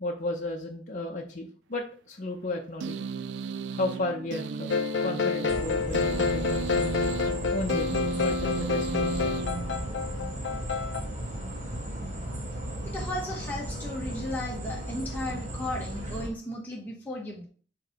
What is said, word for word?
what was hasn't uh, achieved, but slow to acknowledge how far we have come. Confidence grows when you recognize your own journey, not just the destination. It also helps to visualize the entire recording going smoothly before you